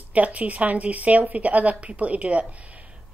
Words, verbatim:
dirty his hands himself, he got other people to do it.